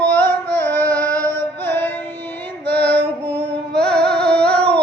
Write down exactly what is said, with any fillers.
وما